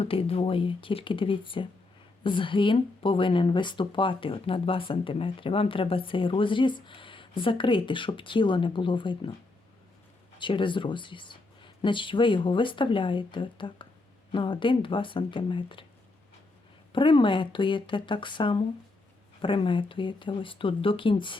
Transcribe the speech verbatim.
бути двоє. Тільки дивіться, згин повинен виступати от на два сантиметри. Вам треба цей розріз закрити, щоб тіло не було видно через розріз. Значить, ви його виставляєте отак на один-два сантиметри. Приметуєте так само. Приметуєте ось тут до кінця.